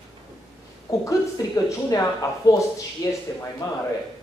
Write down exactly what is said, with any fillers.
Cu cât stricăciunea a fost și este mai mare,